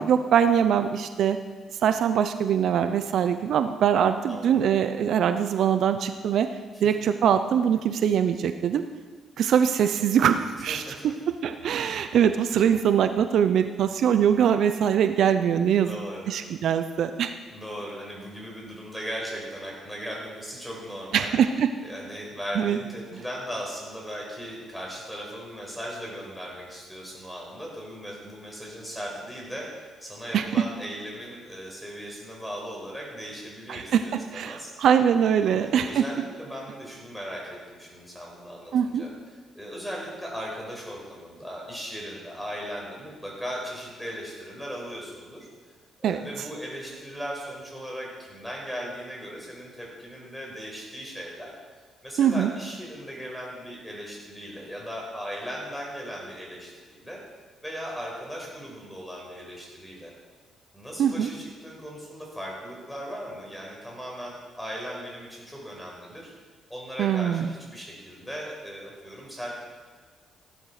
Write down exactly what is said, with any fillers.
Yok ben yemem, işte, istersen başka birine ver vs. gibi ama ben artık dün, eee, herhâlde zıvanadan çıktım ve direkt çöpe attım. "Bunu kimse yemeyecek." dedim. Kısa bir sessizlik oluştu. Evet, o sıra insanın aklına tabii meditasyon, yoga vs. gelmiyor ne yazık ki. Doğru. Keşke gelse. Doğru. Hani, bu gibi bir durumda gerçekten aklına gelmemesi çok normal. Yani, verdiğin Evet. tepkiden de aslında belki karşı tarafa bir mesaj da göndermek istiyorsun o anda. Tabii me bu mesajın sertliği de sana yapılan eylemin, eee, seviyesine bağlı olarak değişebiliyor ister istemez. Aynen öyle. Eee, özellikle ben bir de şunu merak ettim şimdi sen bunu Hı hı. anlatınca. Eee, özellikle arkadaş ortamında, iş yerinde, ailende mutlaka çeşitli eleştiriler alıyorsundur. Eee, ve Evet. bu eleştiriler sonuç olarak kimden geldiğine göre senin tepkinin de değiştiği şeyler. Hı hı. Mesela iş yerinde gelen bir eleştiriyle ya da ailenden gelen bir eleştiriyle veya arkadaş grubunda olan bir eleştiriyle Hı nasıl hı. başa çıktığın konusunda farklılıklar var mı? Yani, tamamen ailem benim için çok önemlidir. Onlara karşı Hımm. hiçbir şekilde, eee, atıyorum sert